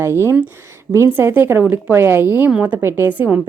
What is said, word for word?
Beans అయితే ఇక్కడ ఉడికిపోయాయి. మూత పెట్టేసి